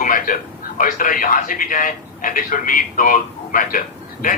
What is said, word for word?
matter. और इस तरह यहाँ से भी जाएं and they should meet those who matter.